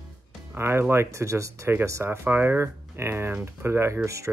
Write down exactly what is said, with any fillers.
I like to just take a sapphire and put it out here straight.